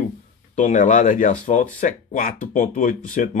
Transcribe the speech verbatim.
toneladas de asfalto, isso é quatro vírgula oito por cento